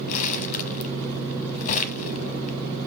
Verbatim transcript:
(no speech)